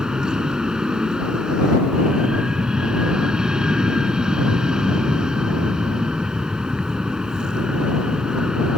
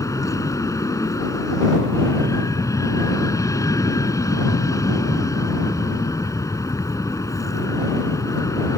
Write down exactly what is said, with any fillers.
(no speech)